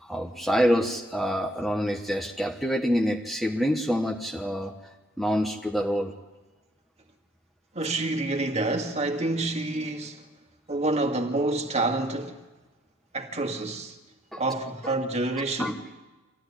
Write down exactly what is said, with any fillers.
How Cyrus uh, Ronan is just captivating in it. She brings so much uh, nouns to the role. Uh, She really does. I think she's one of the most talented actresses of her generation.